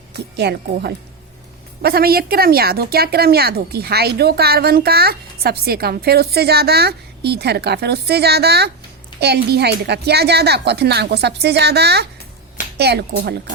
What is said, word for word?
कि एल्कोहल। बस हमें ये क्रम याद हो। क्या क्रम याद हो? कि हाइड्रोकार्बन का सबसे कम, फिर उससे ज्यादा ईथर का, फिर उससे ज्यादा एल्डिहाइड का, क्या ज्यादा? क्वथनांक को, सबसे ज्यादा एल्कोहल का।